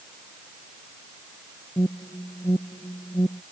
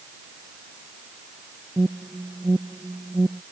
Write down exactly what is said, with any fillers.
(no speech)